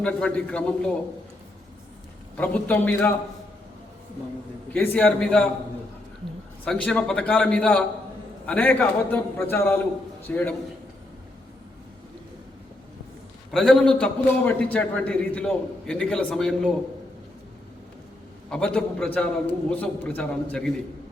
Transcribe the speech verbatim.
ఉన్నటువంటి క్రమంలో ప్రభుత్వం మీద కేసీఆర్ మీద సంక్షేమ పథకాల మీద అనేక అబద్ధ ప్రచారాలు చేయడం, ప్రజలను తప్పుదోవ పట్టించేటువంటి రీతిలో ఎన్నికల సమయంలో అబద్ధపు ప్రచారాలు, మోసపు ప్రచారాలు జరిగినాయి.